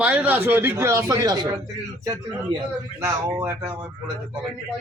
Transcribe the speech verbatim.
বাইরে আসো, এদিক দিয়ে রাস্তা দিয়ে আসো। না ও একটা বলেছে কমেন্ট